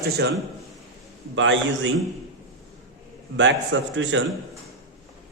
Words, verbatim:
substitution by using back substitution